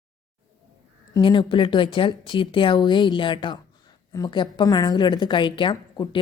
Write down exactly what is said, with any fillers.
ഇങ്ങനെ ഉപ്പിലിട്ട് വെച്ചാൽ ചീത്തയാവുകയില്ല കേട്ടോ. നമുക്ക് എപ്പം വേണമെങ്കിലും എടുത്ത് കഴിക്കാം. കുട്ടി